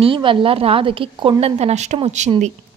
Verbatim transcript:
నీ వల్ల రాధకి కొండంత నష్టం వచ్చింది.